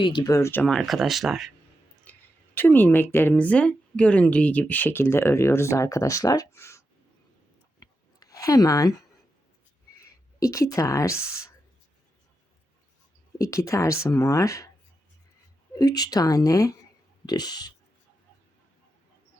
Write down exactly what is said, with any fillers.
gibi öreceğim arkadaşlar. Tüm ilmeklerimizi göründüğü gibi şekilde örüyoruz arkadaşlar. Hemen iki ters, iki tersim var. üç tane düz.